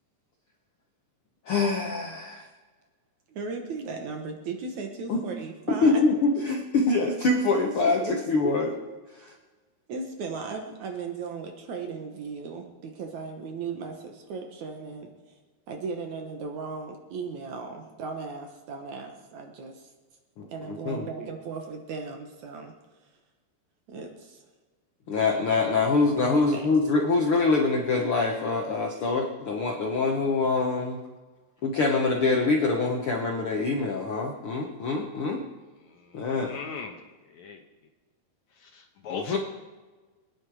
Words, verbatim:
Repeat that number. Did you say two forty-five? Yes, two forty-five, sixty-one. It's been like I've, I've been dealing with TradingView because I renewed my subscription and I did it under the wrong email. Don't ask, don't ask. I just, and I'm going back and forth with them, so it's. Now, now, now, who's now who's who's who's really living a good life, uh, uh, Stoic? The one, the one who um who can't remember the day of the week, or the one who can't remember their email, huh? Mm, mm, mm. Yeah. Mm. Both.